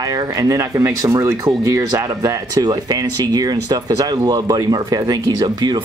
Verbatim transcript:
and then I can make some really cool gears out of that too, like fantasy gear and stuff, because I love Buddy Murphy. I think he's a beautiful